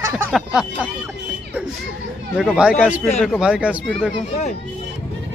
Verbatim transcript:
देखो भाई का स्पीड, देखो भाई का स्पीड देखो।